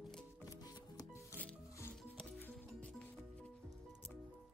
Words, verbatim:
(no speech)